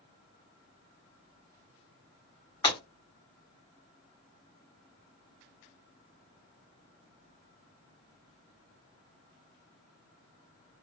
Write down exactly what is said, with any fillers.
(no speech)